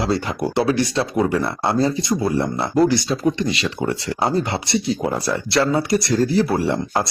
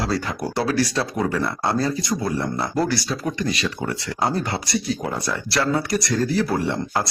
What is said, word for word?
ভাবেই থাকো, তবে ডিস্টার্ব করবে না। আমি আর কিছু বললাম না, বউ ডিস্টার্ব করতে নিষেধ করেছে। আমি ভাবছি কি করা যায়। জান্নাতকে ছেড়ে দিয়ে বললাম,